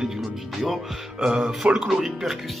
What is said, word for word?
d'une autre vidéo. Euh, folklorique percussif.